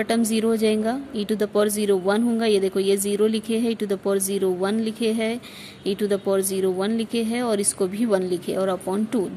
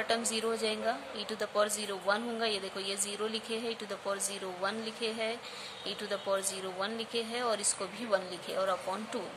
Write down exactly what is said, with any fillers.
Term zero हो जाएगा, ई to the power zero one होगा। ये देखो ये जीरो लिखे है, ई to the power zero one लिखे है, ई to the power zero one लिखे है और इसको भी वन लिखे और अपॉन टू।